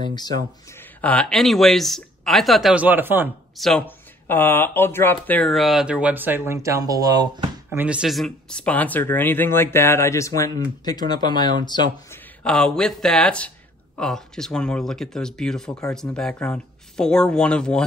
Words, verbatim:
So uh, anyways, I thought that was a lot of fun. So uh, I'll drop their uh, their website link down below. I mean, this isn't sponsored or anything like that. I just went and picked one up on my own. So uh, with that, oh, just one more look at those beautiful cards in the background. Four one of one.